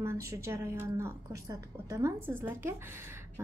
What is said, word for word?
Mana shu jarayonni ko'rsatib o'taman sizlarga.